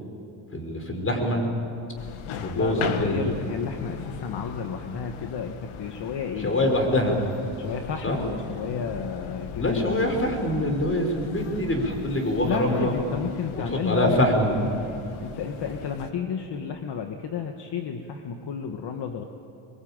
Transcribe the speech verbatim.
في في اللحمه بتبوظ الدنيا. هي اللحمه اساسا عاوزه لوحدها كده شوايه ايه؟ شوايه لوحدها. شوايه فحم ولا شوايه؟ لا شوايه فحم اللي هي في البيت دي اللي بتحط لي جواها رمله وتحط عليها فحم. انت انت انت لما تيجي تشوي اللحمه بعد كده هتشيل الفحم كله بالرمله ده